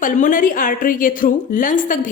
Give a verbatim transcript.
pulmonary artery के through lungs तक